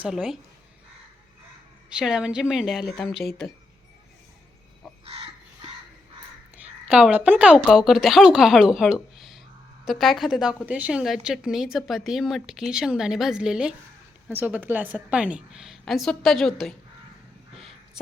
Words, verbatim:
चालू आहे. शेळ्या म्हणजे मेंढ्या आलेत आमच्या इथं. कावळा पण काव काव करते. हळू खा हळू हळू. तर काय खाते दाखवते. शेंगाची चटणी, चपाती, मटकी, शेंगदाणे भाजलेले, सोबत ग्लासात पाणी, आणि स्वतः जेवतोय.